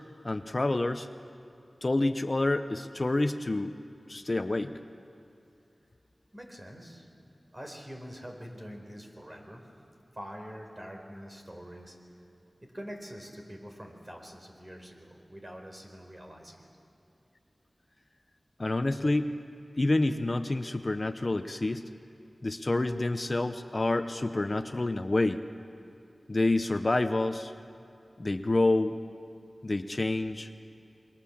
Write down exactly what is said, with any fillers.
and travelers told each other stories to, to stay awake. Makes sense. Us humans have been doing this forever. Fire, darkness, stories. It connects us to people from thousands of years ago without us even realizing it. And honestly, even if nothing supernatural exists, the stories themselves are supernatural in a way. They survive us, they grow, they change,